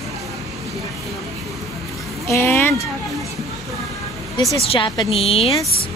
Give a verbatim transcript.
And this is Japanese.